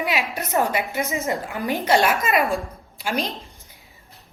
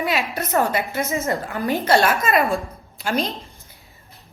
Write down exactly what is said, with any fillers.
आम्ही ॲक्टर्स आहोत, ॲक्ट्रेसेस आहोत, आम्ही कलाकार आहोत, आम्ही